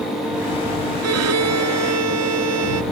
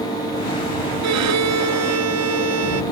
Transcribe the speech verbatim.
(no speech)